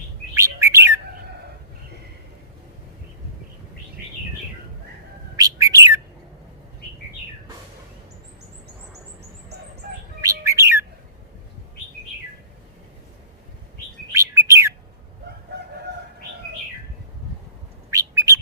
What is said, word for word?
(no speech)